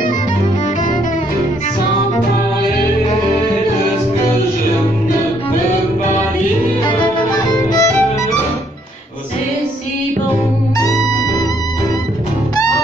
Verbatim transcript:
(no speech)